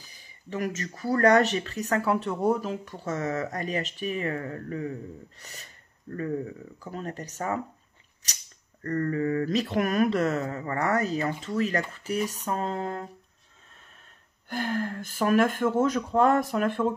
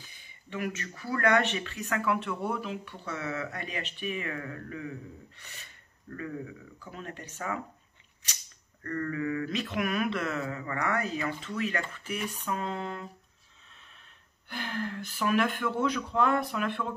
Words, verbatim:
Donc du coup là j'ai pris cinquante euros donc pour euh, aller acheter euh, le, le, comment on appelle ça, le micro-ondes, euh, voilà, et en tout il a coûté cent, cent neuf euros je crois, cent neuf euros